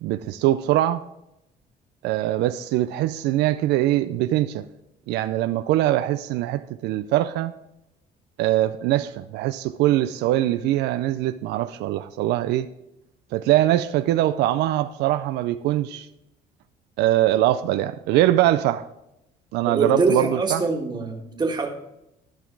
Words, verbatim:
بتستوي بسرعة، آآ بس بتحس إن هي كده إيه، بتنشف، يعني لمّا آكلها باحس إن حتّة الفرخة آآ ناشفة، باحس كل السوائل اللي فيها نزلت ما أعرفش والّا حصل لها إيه، فتلاقيها ناشفة كده وطعمها بصراحة ما بيكونش آآ الأفضل يعني، غير بقى الفحم، أنا طب جرّبت برضه وبتلحق الفحم. أصلًا بتلحق